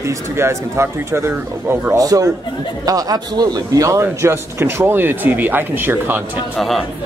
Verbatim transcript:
These two guys can talk to each other over all? So, uh, absolutely. Beyond okay. just controlling the T V, I can share content. Uh-huh.